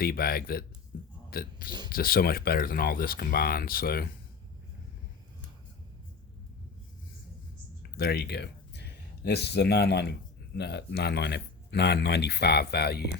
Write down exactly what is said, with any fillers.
D-bag that that's just so much better than all this combined. So there you go. This is a nine ninety-five value.